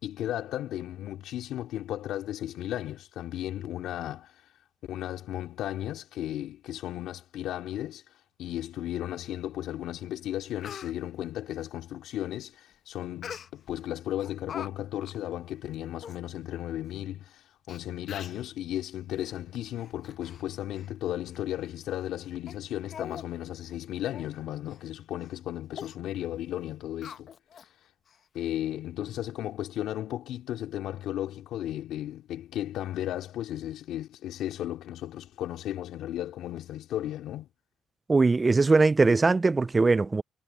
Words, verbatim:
y que datan de muchísimo tiempo atrás de seis mil años. También una, unas montañas que, que son unas pirámides y estuvieron haciendo pues algunas investigaciones y se dieron cuenta que esas construcciones son, pues que las pruebas de carbono catorce daban que tenían más o menos entre nueve mil once mil años y es interesantísimo porque pues supuestamente toda la historia registrada de la civilización está más o menos hace seis mil años nomás, ¿no? Que se supone que es cuando empezó Sumeria, Babilonia, todo esto. Eh, entonces hace como cuestionar un poquito ese tema arqueológico de, de- de qué tan veraz pues es, es, es- es eso lo que nosotros conocemos en realidad como nuestra historia, ¿no? Uy, ese suena interesante porque, bueno, como